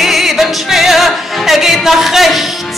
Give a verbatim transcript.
Leben schwer, er geht nach rechts